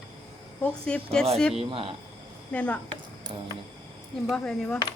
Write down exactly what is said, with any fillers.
หกสิบเจ็ดสิบแม่นบ่เออนี่บ่แบบนี้บ่